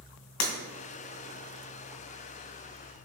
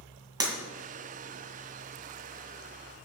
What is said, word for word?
(no speech)